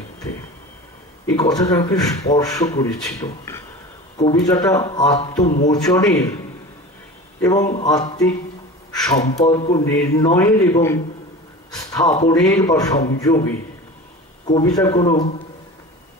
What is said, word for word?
এই কথাটা আমাকে স্পর্শ করেছিল। কবিতাটা আত্মমোচনের এবং আত্মিক সম্পর্ক নির্ণয়ের এবং স্থাপনের বা সংযোগের। কবিতা কোনো